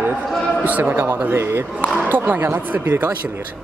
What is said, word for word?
üç səfər qabaqda deyil. Topla gələn sizə biri qarşı eləyir.